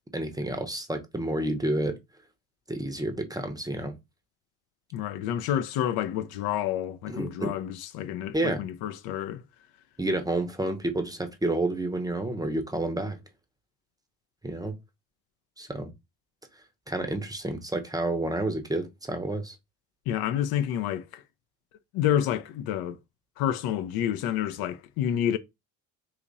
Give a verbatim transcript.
anything else. Like the more you do it, the easier it becomes, you know? Right, because I'm sure it's sort of like withdrawal, like from drugs, like in it, like Yeah. when you first start. You get a home phone, people just have to get a hold of you when you're home or you call them back, you know? So kind of interesting. It's like how when I was a kid, that's how it was. Yeah, I'm just thinking like there's like the personal juice and there's like you need